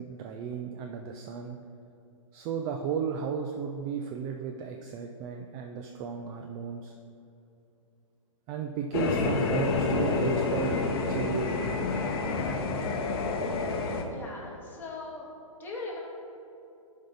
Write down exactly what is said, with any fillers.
drying under the sun. So the whole house would be filled with excitement and the strong hormones. And pickles from homes to export kitchen. Yeah, so do you remember?